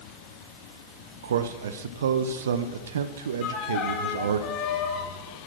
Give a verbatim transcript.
Of course, I suppose some attempt to educate you has already